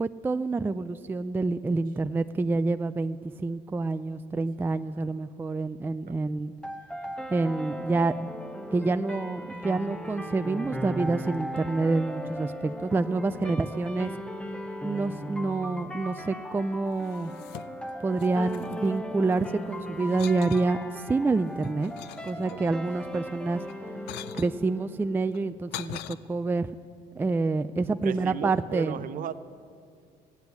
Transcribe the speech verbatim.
Fue toda una revolución del el Internet que ya lleva veinticinco años, treinta años a lo mejor, en, en, en, en ya, que ya no, ya no concebimos la vida sin Internet en muchos aspectos. Las nuevas generaciones no, no, no sé cómo podrían vincularse con su vida diaria sin el Internet, cosa que algunas personas crecimos sin ello y entonces nos tocó ver eh, esa primera parte.